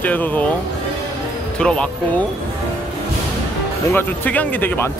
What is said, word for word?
에서도 들어왔고 뭔가 좀 특이한 게 되게 많다.